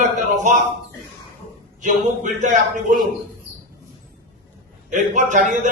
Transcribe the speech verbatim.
একটা দফা যে অমুক বিলটায় আপনি বলুন, এরপর জানিয়ে দেন